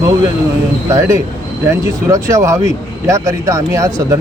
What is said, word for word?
तायडे यांची सुरक्षा व्हावी याकरिता आम्ही आज सदर